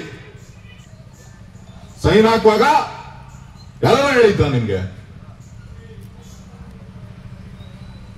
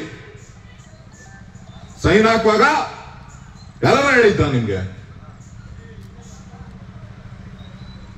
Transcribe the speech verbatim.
Sign ಹಾಕುವಾಗ ಯಾರ ಹೇಳಿದ್ದ ನಿಮ್ಗೆ?